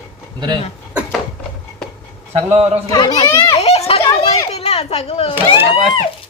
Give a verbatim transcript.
Andre. Saglo, orang sendiri. Eh, saglo tilah, saglo.